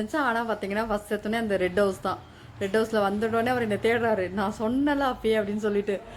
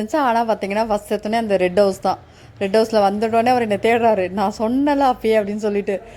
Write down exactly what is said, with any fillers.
ஆனால் பார்த்தீங்கன்னா ஃபஸ்ட் எடுத்தோடனே அந்த ரெட் ஹவுஸ் தான். ரெட் ஹவுஸில் வந்துட்டோடனே அவர் என்னை தேடுறாரு. நான் சொன்னல அப்பயே அப்படின்னு சொல்லிட்டு